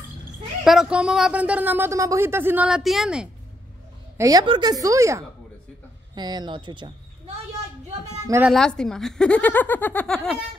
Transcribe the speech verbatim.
Pero ¿cómo va a prender una moto más bajita si no la tiene? Ella porque es suya. La pobrecita. Eh, no, chucha. No, yo, yo me dan... Me da lástima. No, yo me dan